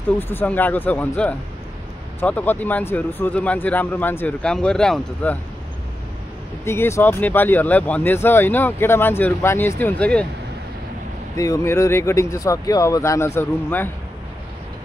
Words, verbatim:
त उस्तोसँग आएको छ भन्छ छ त कति मान्छेहरू सोझो मान्छे राम्रो मान्छेहरू काम गरिरहेको हुन्छ त यतिकै सब नेपालीहरूलाई भन्दैछ हैन केटा मान्छेहरूको बानी यस्तै हुन्छ के त्यही हो मेरो रेकर्डिङ चाहिँ सक्यो अब जान छ रुममा